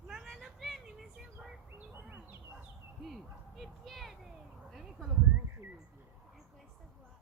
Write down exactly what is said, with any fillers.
Ma me lo prendi, mi sembra il piede. Chi? Il piede. E mica lo conosco io.